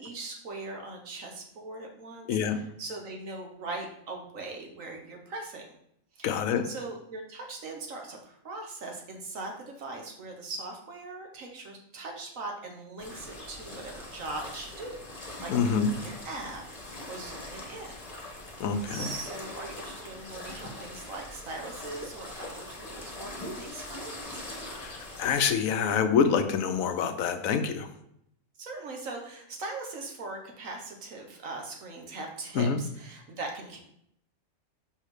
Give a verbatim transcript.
each square on a chessboard at once Yeah. so they know right away where you're pressing. Got it. So your touch then starts a process inside the device where the software takes your touch spot and links it to whatever job it should do, like opening Mhm. an app or zooming in. Okay. So are you interested in learning how things like styluses or color tools work with these kinds of features? Actually, yeah, I would like to know more about that. Thank you. Certainly. So, styluses for capacitive uh, screens have tips Mhm. that can